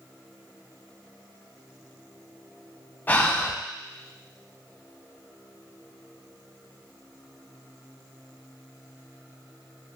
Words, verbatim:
(no speech)